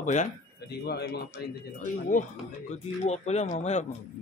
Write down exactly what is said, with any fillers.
Apa yan? Kadiwa ay mga paninda dyan. Ay, wow. Kadiwa pala mamaya.